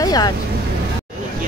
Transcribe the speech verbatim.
Ayan.